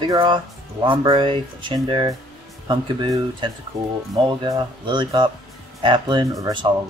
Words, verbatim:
Vigoroth, Lombre, Fletchinder, Pumpkaboo, Tentacool, Molga, Lillipup, Applin, Reverse Hollow